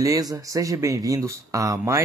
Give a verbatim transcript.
Beleza? Sejam bem-vindos a mais